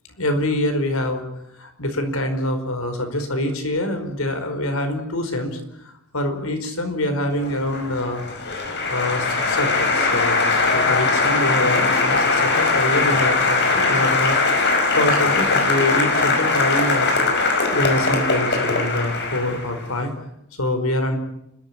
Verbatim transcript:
Every year we have different kinds of uh, subjects. For each year there are, we are having two sems. For each sem we are having around uh, uh, six subjects. So, for each sem we have around six subjects. For year we have, we have twelve subjects. We each subject having uh, yeah, sometimes around uh, four or five. So we are on